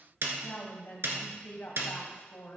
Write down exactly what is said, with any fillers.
knowing that it's going to speed up bikes for